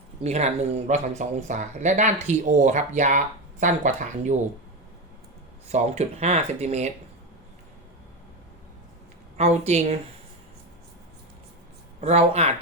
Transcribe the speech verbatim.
มีขนาดหนึ่งร้อยสามสิบสององศาและด้าน ที โอ ครับยาวสั้นกว่าฐานอยู่ สองจุดห้า เซนติเมตรเอาจริงเราอาจ